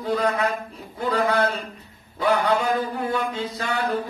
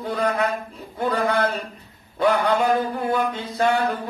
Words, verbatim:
القرآن وعمله وفصاله